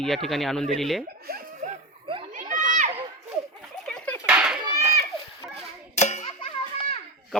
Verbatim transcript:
या ठिकाणी आणून दिलेली आहे। कप